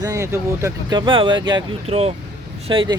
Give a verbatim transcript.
To był taki kawałek, jak jutro przejdę